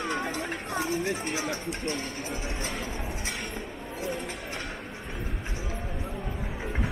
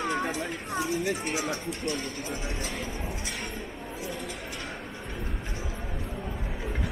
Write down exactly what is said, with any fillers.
Investigarla tutto il